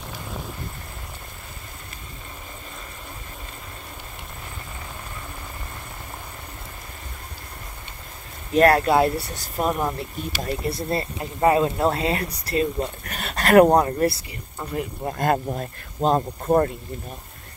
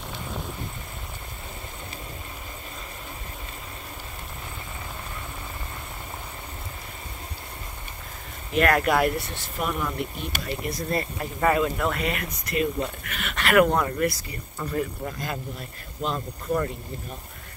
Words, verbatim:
Yeah, guys, this is fun on the e-bike, isn't it? I can ride with no hands, too, but I don't want to risk it. I mean, I have my, while I'm recording, you know.